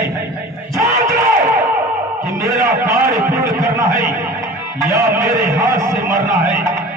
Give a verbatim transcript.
जान लो कि मेरा कार्य पूर्ण करना है या मेरे हाथ से मरना है।